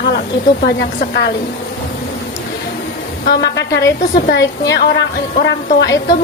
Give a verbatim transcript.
Alat itu banyak sekali. E, maka dari itu sebaiknya orang orang tua itu